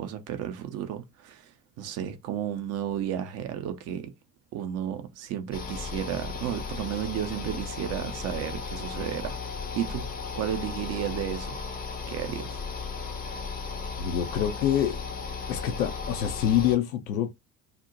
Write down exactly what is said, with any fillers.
cosas, pero el futuro, no sé, es como un nuevo viaje, algo que uno siempre quisiera, no, por lo menos yo siempre quisiera saber qué sucederá. ¿Y tú? ¿Cuál elegirías de eso? ¿Qué harías? Yo creo que es que, ta- o sea, sí iría al futuro,